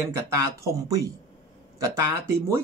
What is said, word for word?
กตาทมปีกตาตีมุ้ย